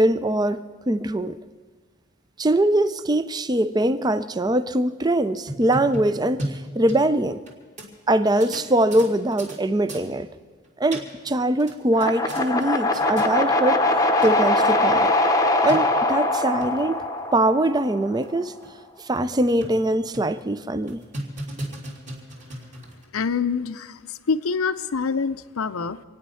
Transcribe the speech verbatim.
or controlled. Children just keep shaping culture through trends, language, and rebellion. Adults follow without admitting it. And childhood quietly leads, adulthood pretends to power. And that silent power dynamic is fascinating and slightly funny. And speaking of silent power,